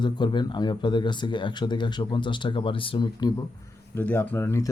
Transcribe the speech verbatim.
যোগ করবেন। আমি আপনাদের কাছ থেকে একশো থেকে একশো পঞ্চাশ টাকা পারিশ্রমিক নিব। যদি আপনারা নিতে